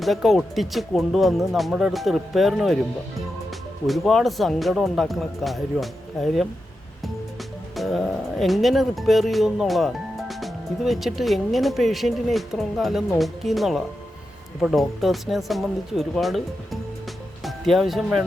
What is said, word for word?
ഇതൊക്കെ ഒട്ടിച്ച് കൊണ്ടുവന്ന് നമ്മുടെ അടുത്ത് റിപ്പയറിന് വരുമ്പോൾ ഒരുപാട് സങ്കടം ഉണ്ടാക്കുന്ന കാര്യമാണ്. കാര്യം എങ്ങനെ റിപ്പയർ ചെയ്യുമെന്നുള്ളതാണ്. ഇത് വെച്ചിട്ട് എങ്ങനെ പേഷ്യൻറ്റിനെ ഇത്രയും കാലം നോക്കി എന്നുള്ളതാണ്. ഇപ്പോൾ ഡോക്ടേഴ്സിനെ സംബന്ധിച്ച് ഒരുപാട് അത്യാവശ്യം വേണ്ട